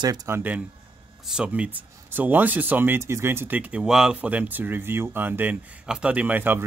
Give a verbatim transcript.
accept and then submit. So once you submit, it's going to take a while for them to review, and then after they might have